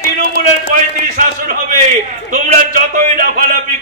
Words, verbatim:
তৃণমূলের পঁয়ত্রিশ আসন হবে। তোমরা যতই লাফালাফি